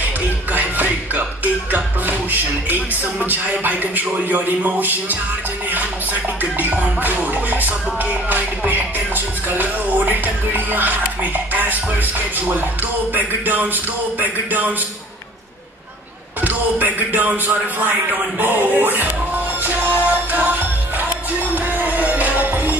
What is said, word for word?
एक का है ब्रेकअप, एक का प्रमोशन, एक समझाए भाई कंट्रोल योर इमोशन। चार जने हम साडी गड्डी ऑन रोड, सबके माइंड पे है टेंशन का लोड। टंगड़ियां हाथ में एज पर स्केड्यूल, दो पैग डाउन्स, दो पैग डाउन्स, दो पैग डाउन्स और फ्लाइट ऑन बोर्ड।